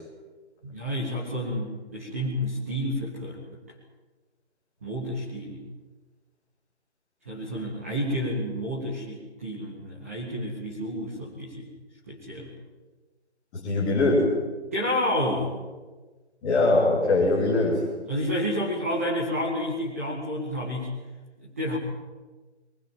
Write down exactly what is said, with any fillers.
Ja, ich habe so einen bestimmten Stil verkörpert. Modestil. Ich hatte so einen eigenen Modestil, eine eigene Frisur, so ein bisschen speziell. Das ist die Jogi Löw? Genau! Ja, okay, Jogi Löw. Also ich weiß nicht, ob ich all deine Fragen richtig beantwortet habe. Ich, der,